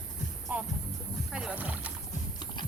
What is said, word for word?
Oh, hadi bakalım.